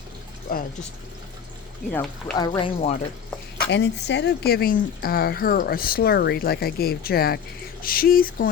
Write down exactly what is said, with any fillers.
uh, just, you know, uh, rainwater. And instead of giving uh, her a slurry like I gave Jack, she's going